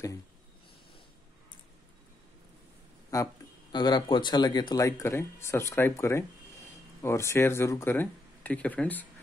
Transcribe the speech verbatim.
सकते हैं। आप अगर आपको अच्छा लगे तो लाइक करें, सब्सक्राइब करें और शेयर जरूर करें। ठीक है फ्रेंड्स।